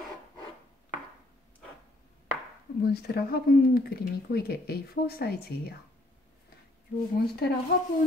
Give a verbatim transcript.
몬스테라 화분 그림이고 이게 에이 사 사이즈예요. 이 몬스테라 화분